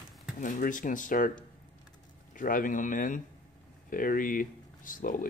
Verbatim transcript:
And then we're just going to start driving them in very slowly.